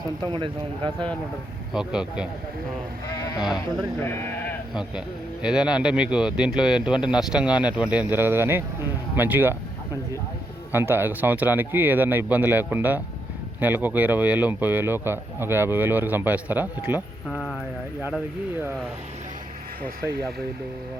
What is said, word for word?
సొంతం ఉండేది గాసాగారు ఉంటుంది. Okay okay okay. ఏదైనా అంటే మీకు దీంట్లో ఎటువంటి నష్టం కానీ అటువంటి ఏం జరగదు, కానీ మంచిగా అంతా సంవత్సరానికి ఏదైనా ఇబ్బంది లేకుండా నెలకు ఒక ఇరవై వేలు ముప్పై వేలు ఒక ఒక యాభై వేలు వరకు సంపాదిస్తారా ఇట్లా? ఏడాదికి వస్తాయి యాభై వేలు.